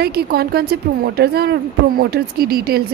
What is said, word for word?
कि कौन कौन से प्रोमोटर्स हैं और प्रोमोटर्स की डिटेल्स